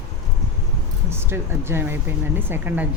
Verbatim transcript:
First అధ్యాయం అయిపోయిందండి. Second అధ్యాయం